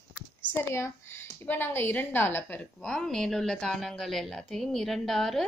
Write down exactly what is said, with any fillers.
சரியா? இப்போ நாங்கள் இரண்டால் பெருக்குவோம். மேலுள்ள தானங்கள் எல்லாத்தையும் இரண்டாறு